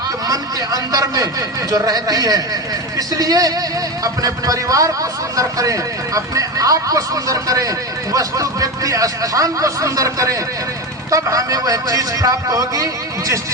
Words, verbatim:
मन के अंदर में जो रहती है। इसलिए अपने परिवार को सुंदर करें, अपने आप को सुंदर करें, वस्तु व्यक्ति स्थान को सुंदर करें, तब हमें वह चीज प्राप्त होगी जिस